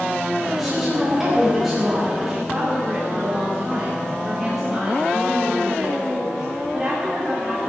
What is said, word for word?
Oh, there's a lot. She thought over it for a long time. Her handsome eyes moving with her gentle voice. But after about half